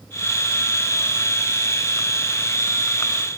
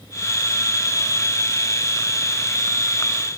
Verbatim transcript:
(no speech)